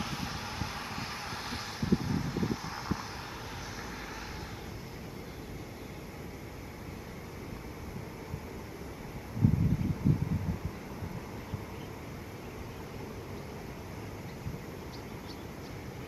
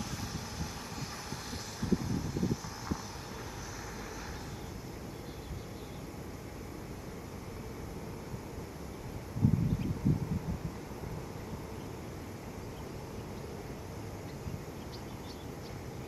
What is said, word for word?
(no speech)